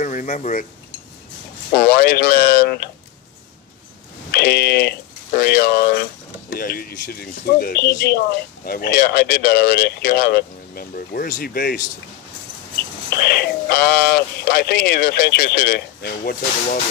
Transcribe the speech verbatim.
Remember it. Wiseman P. Rion. Yeah, you, you should include that. I won't. Yeah, I did that already. You have it. Remember it. Where is he based? Uh, I think he's in Century City. And what type of lobby?